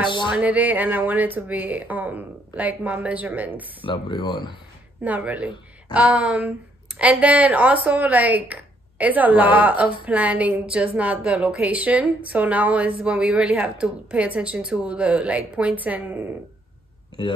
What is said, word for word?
I wanted it, and I wanted to be um like my measurements. Not pretty one. Not really. Um, and then also like it's a right. lot of planning, just not the location. So now is when we really have to pay attention to the like points and